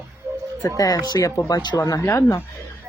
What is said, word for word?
Це те, що я побачила наглядно.